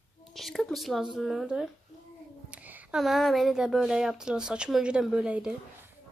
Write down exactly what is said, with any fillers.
Çiz katması lazım orada. Ama beni de böyle yaptılar. Saçım önceden böyleydi.